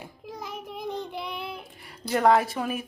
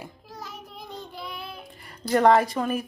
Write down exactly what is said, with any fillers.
July twenty-third. July twenty-third.